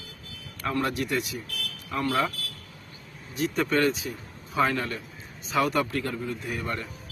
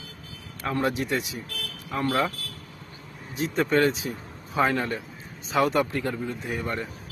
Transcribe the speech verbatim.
আমরা জিতেছি, আমরা জিততে পেরেছি ফাইনালে সাউথ আফ্রিকার বিরুদ্ধে এবারে।